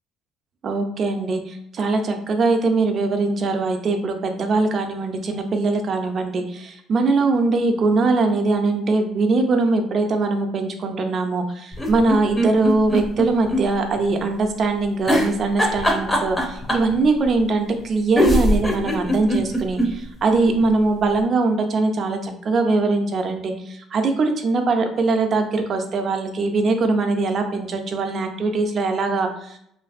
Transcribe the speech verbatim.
Okay అండి. చాలా చక్కగా అయితే మీరు వివరించారు. అయితే ఇప్పుడు పెద్దవాళ్ళు కానివ్వండి, చిన్న పిల్లలు కానివ్వండి, మనలో ఉండే ఈ గుణాలనేది అనంటే వినే గుణం ఎప్పుడైతే మనము పెంచుకుంటున్నామో, మన ఇద్దరు వ్యక్తుల మధ్య అది అండర్‌స్టాండింగ్, మిస్‌అండర్‌స్టాండింగ్స్ ఇవన్నీ కూడా ఏంటంటే క్లియర్‌గా అనేది మనం అర్థం చేసుకొని, అది మనము బలంగా ఉండొచ్చని చాలా చక్కగా వివరించారండి. అది కూడా చిన్న పడ పిల్లల దగ్గరికొస్తే వాళ్ళకి వినే గుణం అనేది ఎలా పెంచొచ్చు, వాళ్ళని యాక్టివిటీస్‌లో ఎలాగా